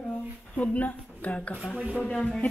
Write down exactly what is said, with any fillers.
Huwag na. Gaga ka.